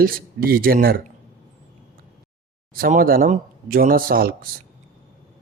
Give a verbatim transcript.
D Jenner. సమాధానం Jonas సాల్క్స్.